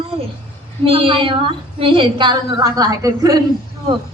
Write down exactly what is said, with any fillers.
มีมีเหตุการณ์หลากหลายเกิดขึ้น